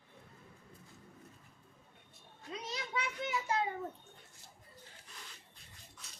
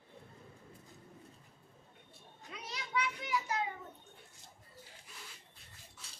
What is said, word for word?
મને એક વાત પીડા તારે